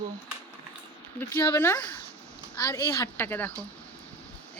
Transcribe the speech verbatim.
বিক্রি হবে না। আর এই হাটটাকে দেখো,